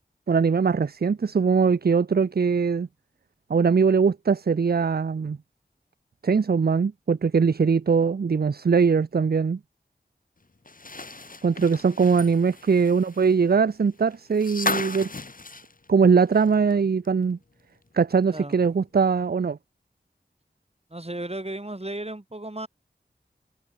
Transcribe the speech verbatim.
Un anime más reciente, supongo que otro que a un amigo le gusta sería mm, Chainsaw Man, otro que es ligerito, Demon Slayer también. Encuentro que son como animes que uno puede llegar, sentarse y ver cómo es la trama y van cachando si es que Claro. les gusta o no. No sé, yo creo que Demon Slayer es un poco más